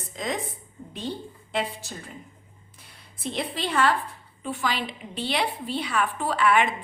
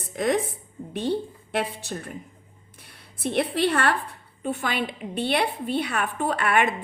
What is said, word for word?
is D F, children. See, if we have to find D F, we have to add